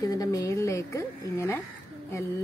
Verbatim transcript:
ഇതിന്റെ മേളിലേക്ക് ഇങ്ങനെ